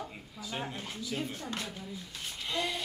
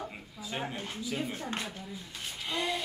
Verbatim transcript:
Voilà, elle dit,